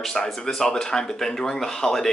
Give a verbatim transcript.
size of this all the time, but then during the holiday